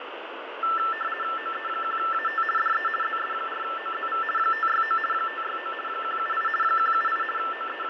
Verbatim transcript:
(no speech)